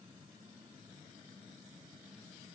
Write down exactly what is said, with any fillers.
(no speech)